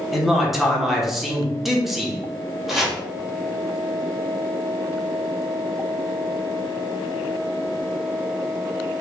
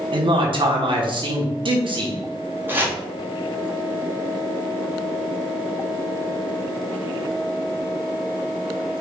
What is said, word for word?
In my time I have seen Dixie.